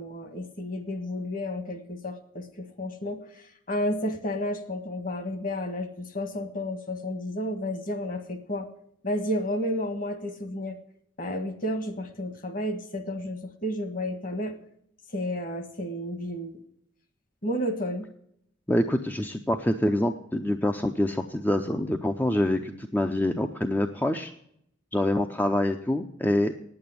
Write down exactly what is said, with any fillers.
pour essayer d'évoluer en quelque sorte. Parce que franchement, à un certain âge, quand on va arriver à l'âge de soixante ans ou soixante-dix ans, on va se dire, on a fait quoi? Vas-y, remémore-moi tes souvenirs. Bah, à huit heures, je partais au travail, à dix-sept heures, je sortais, je voyais ta mère. C'est euh, c'est une vie monotone. Bah écoute, je suis le parfait exemple d'une personne qui est sortie de sa zone de confort. J'ai vécu toute ma vie auprès de mes proches. J'avais mon travail et tout. Et